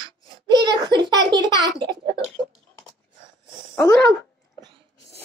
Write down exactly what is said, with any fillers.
Bila aku dah ni dah ada tu. Aku dah.